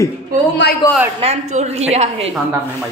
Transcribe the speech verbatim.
Oh my God, ma'am चोर लिया है। शानदार मैम।